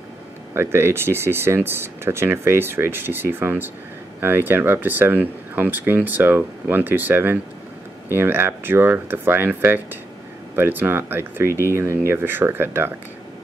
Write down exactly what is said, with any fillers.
like the H T C Sense touch interface for H T C phones. Uh, you can have up to seven home screens, so one through seven. You have the app drawer with the fly-in effect, but it's not like three D, and then you have a shortcut dock.